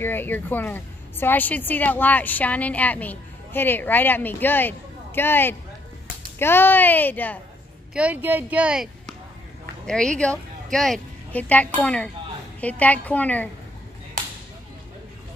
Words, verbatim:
You're at your corner. So I should see that light shining at me. Hit it right at me. Good. Good. Good. Good, good, good. There you go. Good. Hit that corner. Hit that corner.